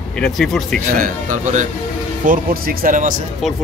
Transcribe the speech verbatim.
এটা three four six, হ্যাঁ। তারপরে ফোর ফোর সিক্স আর এম আছে, ফোর